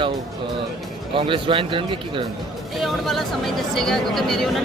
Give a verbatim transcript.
Congress join ਕਰਨਗੇ ਕੀ ਕਰਨਗੇ ਇਹ ਆਉਣ ਵਾਲਾ ਸਮਾਂ ਹੀ ਦੱਸੇਗਾ ਕਿਉਂਕਿ ਮੇਰੇ ਉਹਨਾਂ